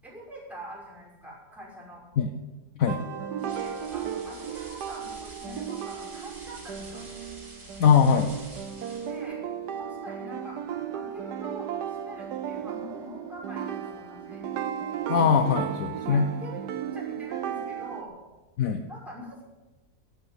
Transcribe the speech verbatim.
エレベーターあるじゃないですか、会社の。ね。はい。で、あの、アシスタントしてるのが漢字だったんですよ。ああ、はい。で、確かになんか、開けると閉めるっていう、まあ、門構えのやつと同じああ、はい、そうですね。で、似てるっちゃ似てるんですけど、はい。なんかなぜ